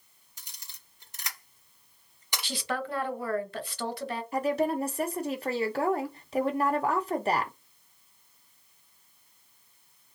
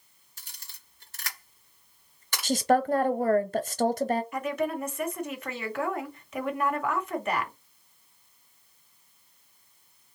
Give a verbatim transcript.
She spoke not a word, but stole to bed. Had there been a necessity for your going, they would not have offered that.